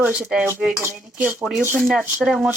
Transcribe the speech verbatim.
വെച്ചിട്ടാണ് ഉപയോഗിക്കുന്നത്. എനിക്ക് പൊടിയുപ്പിൻ്റെ അത്ര അങ്ങോട്ട്